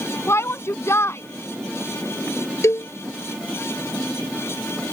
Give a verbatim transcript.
Why won't you die?